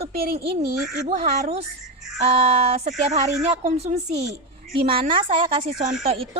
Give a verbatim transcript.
satu piring ini ibu harus uh, setiap harinya konsumsi. Dimana saya kasih contoh itu